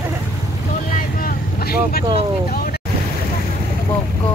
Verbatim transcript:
Boko. Boko.